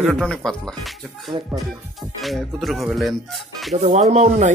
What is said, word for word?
এটা অনেক পাতলা অনেক পাতলা কতটুকু হবে লেন্থ? এটাতে ওয়াল মাউন্ট নাই।